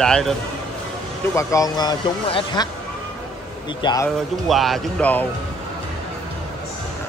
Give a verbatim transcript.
Chạy được chúc bà con trúng ét hát đi chợ trúng quà trúng đồ.